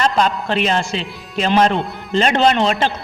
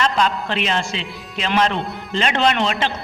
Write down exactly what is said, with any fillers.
પાપ કર્યા હશે કે અમારું લડવાનું અટક